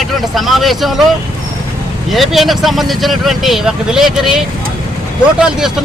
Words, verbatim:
సమావేశంలో ఏబిఎన్కు సంబంధించినటువంటి ఒక విలేకరి ఫోటోలు తీస్తున్న